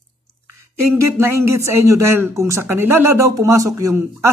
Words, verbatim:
Inggit na inggit sa inyo dahil kung sa kanila na daw pumasok yung